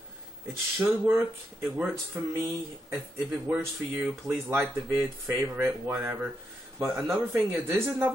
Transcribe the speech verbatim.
It should work. It works for me. If, if it works for you, please like the vid, favorite, whatever. But another thing is, there's another